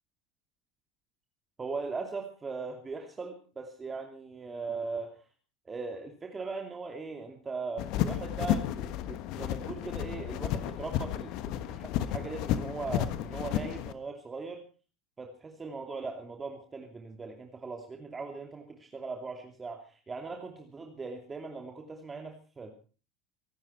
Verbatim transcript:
هو للأسف آه، بيحصل، بس يعني آآ آآ الفكرة بقى إن هو إيه، أنت الواحد بقى زي ما تقول كده إيه، الواحد اتربى في ال في الح في الحاجة ديّة إن هو إن هو نايم من وهو صغير، فتحس الموضوع لأ، الموضوع مختلف بالنسبة لك، أنت خلاص بقيت متعوّد إن أنت ممكن تشتغل أربعة وعشرين ساعة، يعني أنا كنت ضد يعني دايمًا لمّا كنت أسمع هنا في